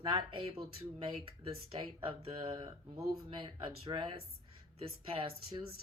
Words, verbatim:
not able to make the State of the Movement address this past Tuesday.